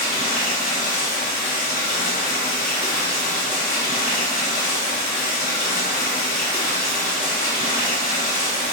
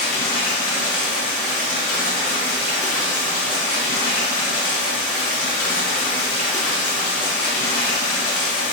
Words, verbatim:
(no speech)